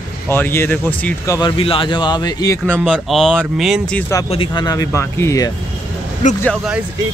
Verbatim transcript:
और ये देखो सीट कवर भी लाजवाब है, एक नंबर। और मेन चीज़ तो आपको दिखाना अभी बाकी है, रुक जाओ गाइस। एक